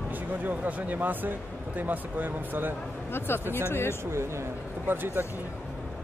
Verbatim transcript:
Jeśli chodzi o wrażenie masy, to tej masy, powiem wam, wcale no co, ty nie czujesz? Nie czuję, nie. To bardziej taki